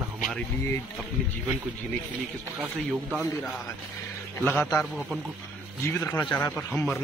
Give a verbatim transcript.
हमारे लिए अपने जीवन को जीने के लिए किस प्रकार से योगदान दे रहा है। लगातार वो अपन को जीवित रखना चाह रहा है, पर हम मरने